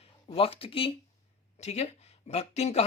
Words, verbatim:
वक्त की, ठीक है। भक्तिम कहाँ